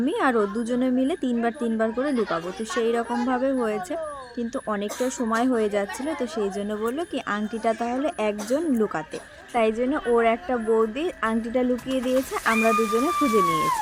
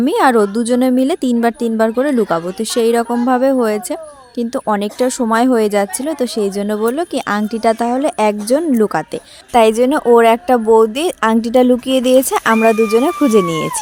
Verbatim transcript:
আমি আর ও দুজনে মিলে তিনবার তিনবার করে লুকাবো। তো সেই রকমভাবে হয়েছে, কিন্তু অনেকটা সময় হয়ে যাচ্ছিল। তো সেই জন্য বললো কি আংটিটা তাহলে একজন লুকাতে, তাই জন্য ওর একটা বৌদি আংটিটা লুকিয়ে দিয়েছে, আমরা দুজনে খুঁজে নিয়েছি।